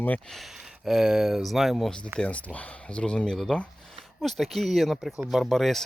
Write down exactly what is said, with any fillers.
Ми е, знаємо з дитинства. Зрозуміли, так? Да? Ось такі є, наприклад, барбариси.